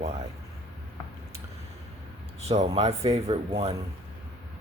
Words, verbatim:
why. So my favorite one